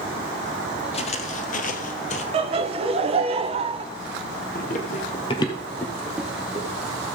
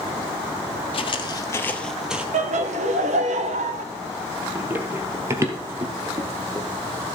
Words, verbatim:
(no speech)